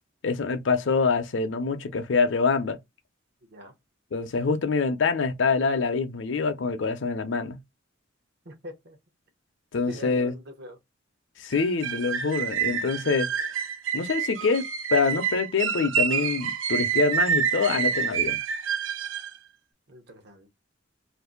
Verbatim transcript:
Eso me pasó hace no mucho que fui a Riobamba. Ya. Entonces justo mi ventana estaba al lado del abismo. Yo iba con el corazón en la mano. Sí, debe ser Entonces, bastante feo. sí, te lo juro. Entonces, no sé si quieres, para no perder tiempo y también turistear más y todo, andate en avión. Interesante.